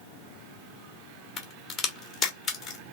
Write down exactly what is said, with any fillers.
(no speech)